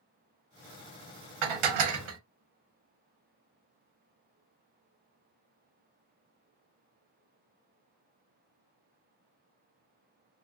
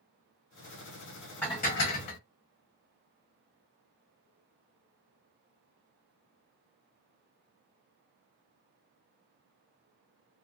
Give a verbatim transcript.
(no speech)